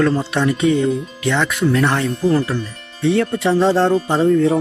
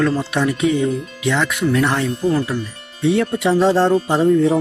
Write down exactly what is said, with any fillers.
మొత్తానికి ట్యాక్స్ మినహాయింపు ఉంటుంది. పిఎఫ్ చందాదారు పదవి విరమణ